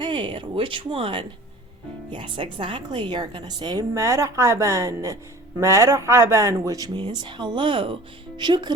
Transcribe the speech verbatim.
خير. Which one? Yes, exactly. You're gonna say مرحبا. مرحبا, which means hello. شكرا.